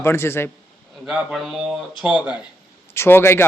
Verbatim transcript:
પણ છે સાહેબ? ગાભણમાં છ ગાય. છ ગાય